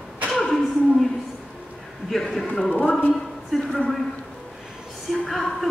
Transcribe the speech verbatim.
тоже изменились. Век технологий цифровых. Все как-то